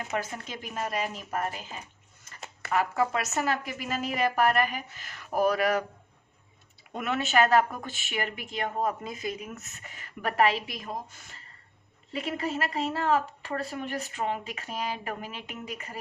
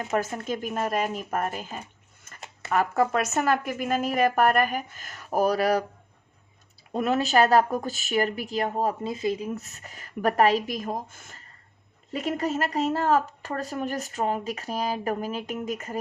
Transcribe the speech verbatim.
Person के बिना रह नहीं पा रहे हैं, आपका पर्सन आपके बिना नहीं रह पा रहा है और उन्होंने शायद आपको कुछ शेयर भी किया हो, अपनी फीलिंग्स बताई भी हो, लेकिन कहीं ना कहीं ना आप थोड़े से मुझे स्ट्रॉन्ग दिख रहे हैं, डोमिनेटिंग दिख रहे हैं।